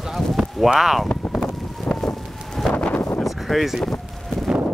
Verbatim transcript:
Wow. That's crazy.